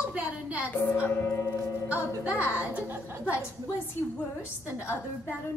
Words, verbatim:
baronets uh, uh, bad, but was he worse than other baronets?